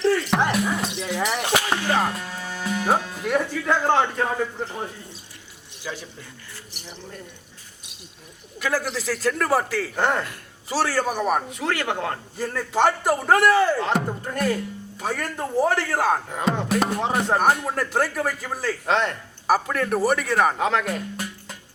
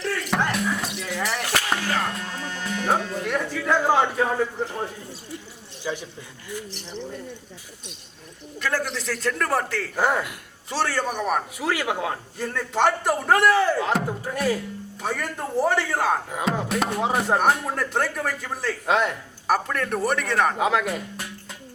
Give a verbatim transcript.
கிழக்கு திசை சென்று பார்த்தேன். சூரிய பகவான் சூரிய பகவான் என்னை பார்த்த உடனே பார்த்த உடனே பயந்து ஓடுகிறான். நான் உன்னை பிறக்க வைக்கவில்லை அப்படி என்று ஓடுகிறான். ஆமாங்க.